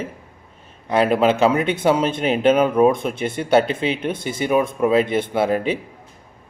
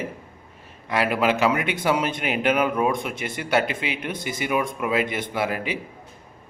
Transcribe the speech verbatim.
And మన కమ్యూనిటీకి సంబంధించిన ఇంటర్నల్ రోడ్స్ వచ్చేసి thirty feet CC roads provide చేస్తున్నారండి.